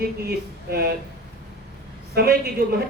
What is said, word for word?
कि इस समय की जो महत्व